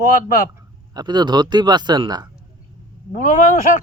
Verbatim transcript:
পথ বাপ, আপনি তো ধরতেই পারছেন না। বুড়ো মানুষ আর